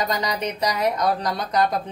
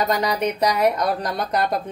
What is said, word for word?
बना देता है और नमक आप अपने